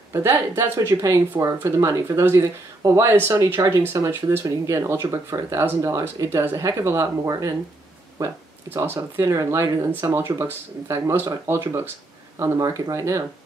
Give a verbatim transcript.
But that that's what you're paying for, for the money. For those of you who think, well, why is Sony charging so much for this when you can get an Ultrabook for one thousand dollars? It does a heck of a lot more, and, well, it's also thinner and lighter than some Ultrabooks, in fact, most Ultrabooks on the market right now.